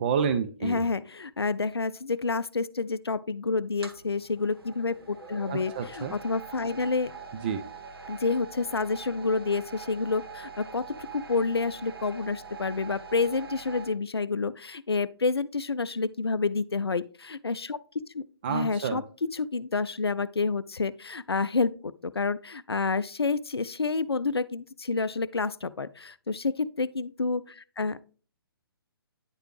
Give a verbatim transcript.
বলেন কি? হ্যাঁ, হ্যাঁ। আ দেখা যাচ্ছে যে ক্লাস টেস্টে যে টপিক গুলো দিয়েছে সেগুলো কিভাবে পড়তে হবে আচ্ছা, আচ্ছা। অথবা ফাইনালে জি। যে হচ্ছে সাজেশন গুলো দিয়েছে সেগুলো আ কতটুকু পড়লে আসলে কমন আসতে পারবে বা প্রেজেন্টেশন এর যে বিষয়গুলো, এ প্রেজেন্টেশন আসলে কিভাবে দিতে হয়। অ্যা সবকিছু হ্যাঁ, আচ্ছা। সবকিছু কিন্তু আসলে আমাকে হচ্ছে আ হেল্প করত। কারণ আ সে ছি সেই বন্ধুটা কিন্তু ছিল আসলে ক্লাস টপার। তো সেক্ষেত্রে কিন্তু আ